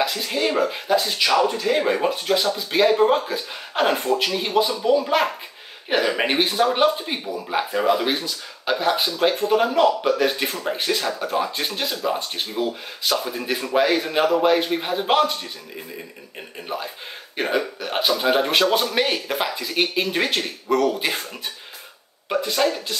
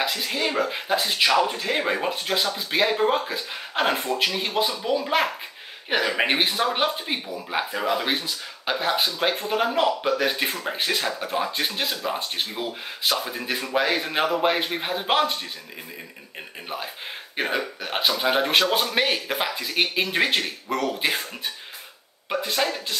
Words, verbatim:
That's his hero. That's his childhood hero. He wants to dress up as B A Baracus. And unfortunately, he wasn't born black. You know, there are many reasons I would love to be born black. There are other reasons I perhaps am grateful that I'm not. But there's different races have advantages and disadvantages. We've all suffered in different ways, and in other ways we've had advantages in, in, in, in, in life. You know, sometimes I wish I wasn't me. The fact is, individually, we're all different. But to say that, to